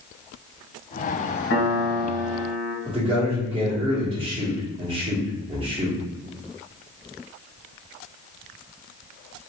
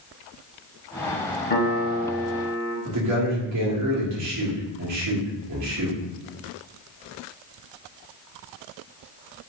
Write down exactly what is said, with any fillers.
But the gunners began early to shoot and shoot and shoot.